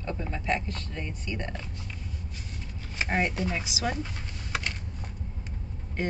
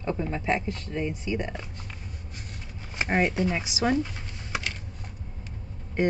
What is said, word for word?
open my package today and see that. Alright, the next one